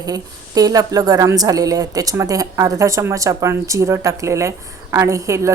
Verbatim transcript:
हे तेल आपलं गरम झालेलं आहे त्याच्यामध्ये अर्धा चम्मच आपण जिरं टाकलेलं आहे आणि हे